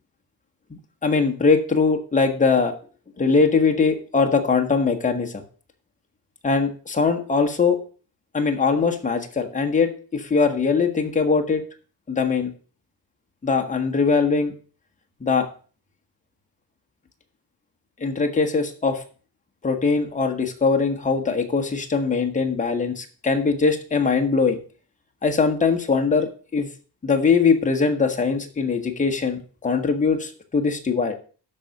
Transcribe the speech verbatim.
I mean, breakthrough like the relativity or the quantum mechanism. And sound also, I mean, almost magical. And yet, if you are really think about it, the mean, the unraveling, the intricacies of protein or discovering how the ecosystem maintain balance can be just a mind blowing. I sometimes wonder if the way we present the science in education contributes to this divide.